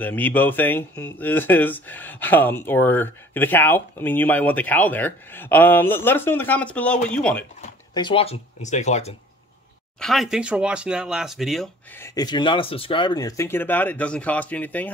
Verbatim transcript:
the amiibo thing is, um, or the cow. I mean, you might want the cow there. Um, let, let us know in the comments below what you wanted. Thanks for watching, and stay collecting. Hi, thanks for watching that last video. If you're not a subscriber and you're thinking about it, it doesn't cost you anything.